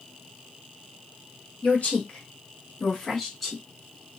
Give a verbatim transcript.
Your cheek, your fresh cheek.